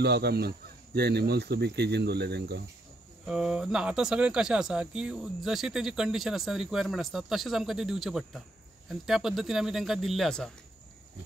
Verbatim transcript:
काय म्हणून जे animals B केजीन दवरले तांकां ना आतां सगळें कशें आसा की जशी तेजी कंडिशन आसता रिक्वायरमेंट आसता तशेंच आमकां ते दिवचे पडटा आनी त्या पद्दतीन आमी तांकां दिल्ले आसा